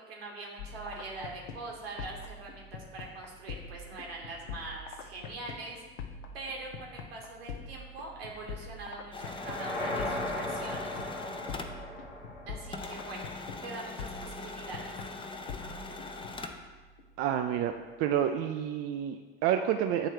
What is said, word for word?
que no había mucha variedad de cosas, las herramientas para construir pues no eran las más geniales, pero con el paso del tiempo ha evolucionado mucho en cada una de sus versiones. Así que bueno, te da muchas posibilidades. Ah, mira, pero y... A ver, cuéntame,